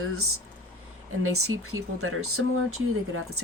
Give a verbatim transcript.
and they see people that are similar to you. They could have the same